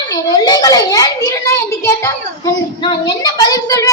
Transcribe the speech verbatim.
வெள்ளைகளை ஏன் வீரனா என்று கேட்டால் நான் என்ன பதில் சொல்வேன்?